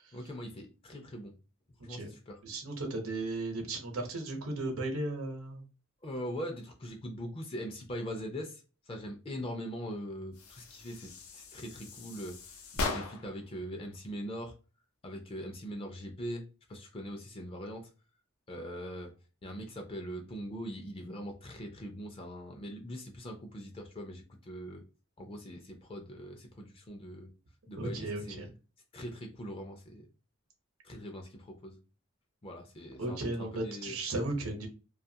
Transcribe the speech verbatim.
OK, moi, il fait très, très bon. Franchement, OK. c'est super. Et sinon, toi, tu as des des petits noms d'artistes, du coup, de bailé, heu? Heu, ouais, des trucs que j'écoute beaucoup, c'est MC Paiva ZS. Ça, j'aime énormément, heu, tout ce qu'il fait, c'est c'est très, très cool, heu, il fait des feats avec, heu, MC Ménor, avec, heu, MC Ménor GP, je sais pas si tu connais aussi, c'est une variante. Heu, il y a un mec qui s'appelle, heu, Tongo, il il est vraiment très, très bon, c'est un mais lui, c'est plus un compositeur, tu vois? Mais j'écoute, heu, en gros, ses ses prods, heu, ses productions de de OK, bailé, ça, OK. c'est c'est très, très cool, vraiment, c'est très, très bien ce qu'il propose. Voilà, c'est c'est un OK, truc un non, peu bah, t des je t'avoue que ni